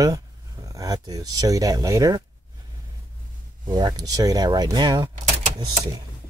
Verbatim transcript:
I have to show you that later, or I can show you that right now. Let's see.